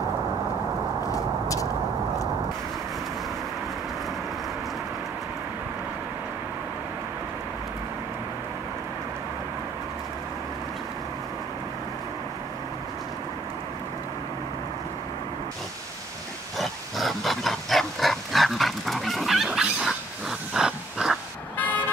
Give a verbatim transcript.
(no speech)